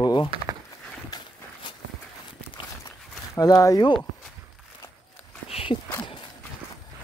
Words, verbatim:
Oo. Malayo. Shit.